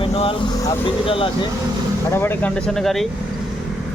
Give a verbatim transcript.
Manual half digital আছে, ফাটাফাটি কন্ডিশনের গাড়ি।